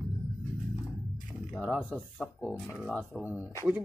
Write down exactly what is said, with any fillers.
Penjara sesek kok melas wong.